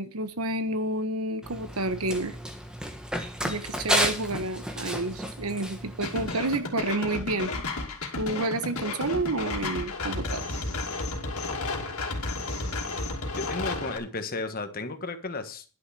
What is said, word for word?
incluso en un computador gamer, ya que es chévere jugar en, en ese tipo de computadores y corre muy bien. ¿Tú juegas en consola o en computador? Yo tengo el P C, o sea, tengo creo que las